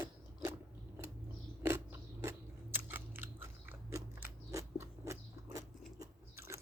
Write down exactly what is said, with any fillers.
(no speech)